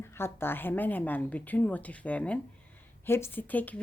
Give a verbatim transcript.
hatta hemen hemen bütün motiflerinin hepsi tek